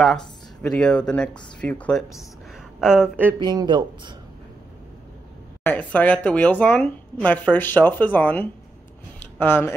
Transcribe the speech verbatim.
fast video the next few clips of it being built. Alright, so I got the wheels on. My first shelf is on. Um,